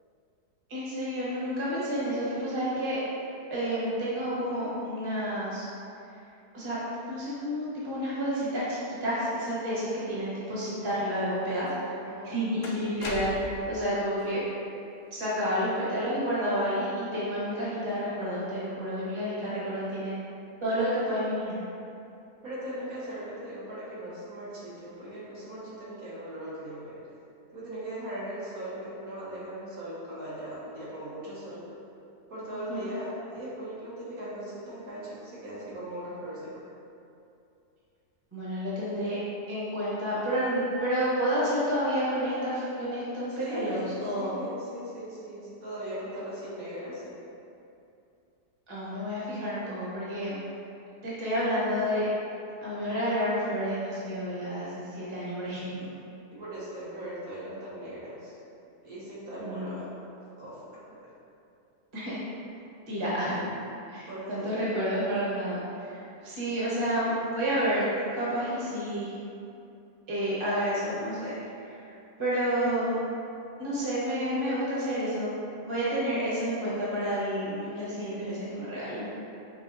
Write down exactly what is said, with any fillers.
En serio, no, nunca pensé en eso. Tipo, sabes que em, tengo como unas, o sea, no sé cómo, tipo unas bolsitas chiquitas, esas de esos que tienen tipo cinta arriba de búsqueda. Y, y literal, o sea, como que sacaba los pétalos y guardaba ahí. Y tengo en mi cajita de recuerdos, te juro que mi cajita de recuerdos tiene todo lo que te puedes imaginar. Pero tenés que hacerlo, te digo, para que no se marchiten, porque después se marchitan y queda el olor horrible. Tipo, tenés que dejar en el sol, en una bandeja en el sol, cuando haya tipo mucho sol, por todo el Ujú. día, y después lo te fijas con cinta scotch y se queda así como una flor seca. Bueno, lo tendré en cuenta, pero, n- pero ¿puedo hacer todavía con estas, con estos Sí, pétalos? O sí, sí, sí, sí, sí, todavía va a estar así negra, sí. ah, me voy a fijar un poco porque te estoy hablando de, a mí me regalaron flores, no sé, boludo, hace siete años por ahí. Y por eso las flores todavía no están negras. Y si están, Ujú. bueno, fofo, ¿verdad? Tira, Por tantos ahí. recuerdos para nada. Sí, o sea, voy a ver, capaz y sí eh, haga eso, no sé. Pero, no sé, me, me gusta hacer eso. Voy a tener eso en cuenta para el- las siguientes veces que me regalen.